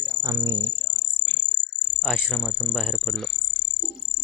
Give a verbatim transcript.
आम्ही आश्रमातून बाहेर पडलो.